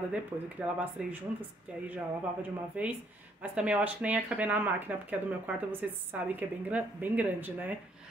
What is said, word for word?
depois. Eu queria lavar as três juntas, que aí já lavava de uma vez. Mas também eu acho que nem ia caber na máquina, porque a do meu quarto vocês sabem que é bem, bem grande, né?